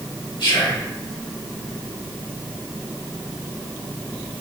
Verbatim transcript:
Check.